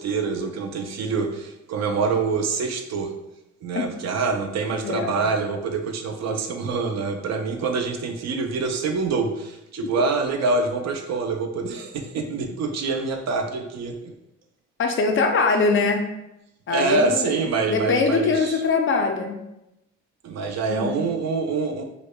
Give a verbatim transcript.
ou que não tem filho comemoram o sexto, né? Porque ah, não tem mais trabalho, vou poder continuar o final de semana. Pra mim, quando a gente tem filho, vira segundou. Tipo, ah, legal, eles vão pra escola, eu vou poder curtir a minha tarde aqui. Mas tem o trabalho, né? Aí, é, sim, mas... Depende mas, do que você trabalha. Mas já é um... um, um